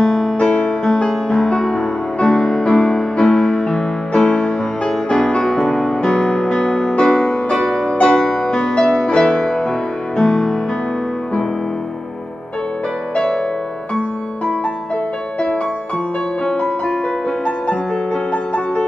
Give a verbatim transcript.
(no speech)